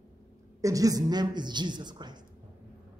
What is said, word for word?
And his name is Jesus Christ.